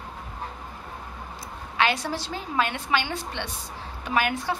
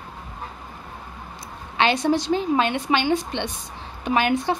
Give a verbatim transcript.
आया समझ में, माइनस माइनस प्लस, तो माइनस का